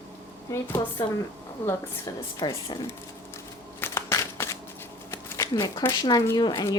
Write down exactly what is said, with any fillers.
Let me pull some looks for this person. My crushing on you and